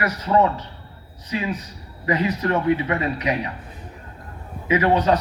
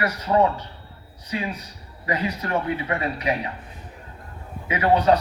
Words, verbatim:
fraud since the history of independent Kenya. It was a